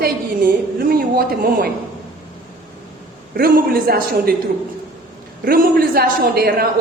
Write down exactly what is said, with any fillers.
tey jii nii lu muy woote moom mooy remobilisation des troupes remobilisation des rangs